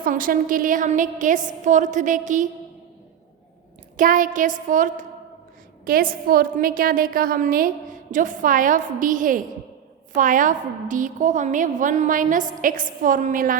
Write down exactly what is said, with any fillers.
Function के लिए हमने केस फोर्थ देखी। क्या है केस फोर्थ? केस फोर्थ में क्या देखा हमने, जो फाई ऑफ डी है, फाई ऑफ डी को हमें वन माइनस एक्स फॉर्म में लाना